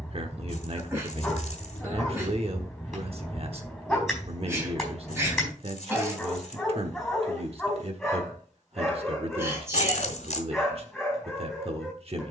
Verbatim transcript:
apparently of Night Swimming, and actually of prussic acid, for many years, and that she was determined to use it if ever I discovered the mystery of her relationship with that fellow Jimmy.